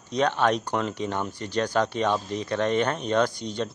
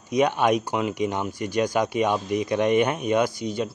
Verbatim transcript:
है आइकॉन के नाम से। जैसा कि आप देख रहे हैं यह सीजन